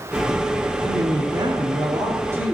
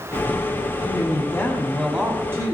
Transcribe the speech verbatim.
Down, go off two.